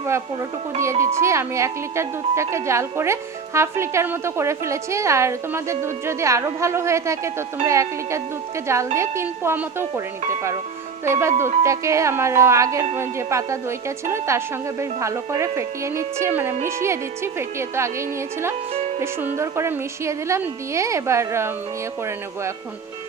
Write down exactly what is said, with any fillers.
পুরোটুকু দিয়ে দিচ্ছি। আমি এক লিটার দুধটাকে জাল করে হাফ লিটার মতো করে ফেলেছি। আর তোমাদের দুধ যদি আরও ভালো হয়ে থাকে তো তোমরা এক লিটার দুধকে জাল দিয়ে তিন পোয়া মতোও করে নিতে পারো। তো এবার দুধটাকে আমার আগের যে পাতা দইটা ছিল তার সঙ্গে বেশ ভালো করে ফেটিয়ে নিচ্ছি, মানে মিশিয়ে দিচ্ছি। ফেটিয়ে তো আগেই নিয়েছিলাম, বেশ সুন্দর করে মিশিয়ে দিলাম। দিয়ে এবার ইয়ে করে নেব এখন